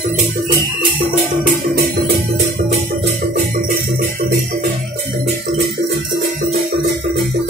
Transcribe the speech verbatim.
(no speech)